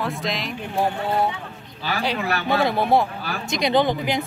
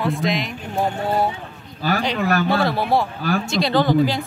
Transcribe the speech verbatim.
Stay, Momo, eh, Momo, Momo, chicken roll,